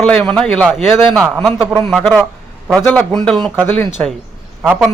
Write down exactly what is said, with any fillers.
దేవాలయమైన ఇలా ఏదైనా అనంతపురం నగర ప్రజల గుండెలను కదిలించాయి. ఆపన్న